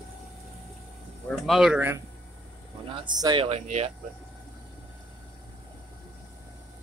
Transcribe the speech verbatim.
We're motoring. We're not sailing yet, but